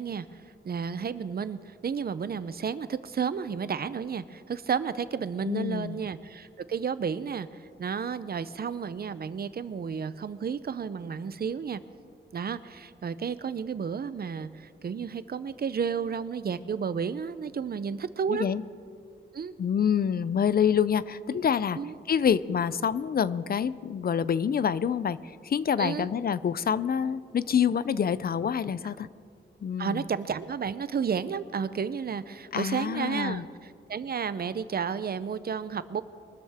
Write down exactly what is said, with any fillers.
Nha, là thấy bình minh, nếu như mà bữa nào mà sáng mà thức sớm á thì mới đã nữa nha, thức sớm là thấy cái bình minh nó lên Ừm. nha, rồi cái gió biển nè, đó, rồi xong rồi nha, bạn nghe cái mùi, ờ, không khí có hơi mặn mặn xíu nha. Đó, rồi cái có những cái bữa mà, kiểu như, hay có mấy cái rêu rong nó dạt vô bờ biển á, nói chung là nhìn thích thú Hay lắm. vậy? Ừm. Ừm, mê ly luôn nha. Tính ra là Ừm. cái việc mà sống gần cái, gọi là, biển như vậy, đúng hông bạn? Khiến cho bạn cảm Ừm. thấy là cuộc sống nó nó chill quá, nó dễ thở quá hay là sao ta? Ờ, nó Ừm. chậm chậm á bạn, nó thư giãn lắm, ờ, kiểu như là, buổi sáng ra ha, À! sáng ra mẹ đi chợ về mua cho hộp bún